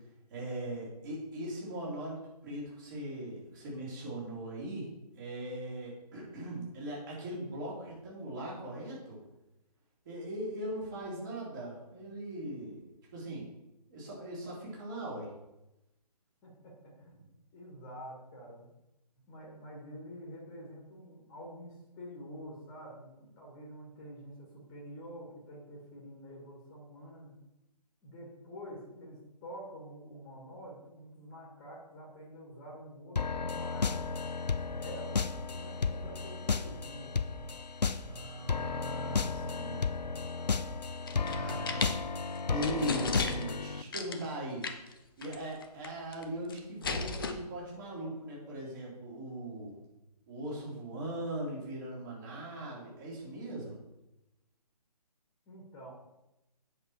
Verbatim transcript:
É, esse monóxido preto que você, que você mencionou aí, é, ele é aquele bloco retangular, correto? Ele, ele não faz nada, ele, tipo assim, ele só, ele só fica lá, ué. Exato, cara. Mas, mas ele representa um, algo exterior, sabe? Talvez uma inteligência superior que está interferindo na evolução humana. Depois que eles tocam o monólogo, os macacos aprendem a usar o outro. Deixa eu perguntar aí. É, é ali onde que fica um pote maluco, né? Por exemplo, o, o osso voando e virando uma nave. É isso mesmo? Então.